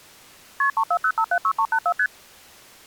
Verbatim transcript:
(no speech)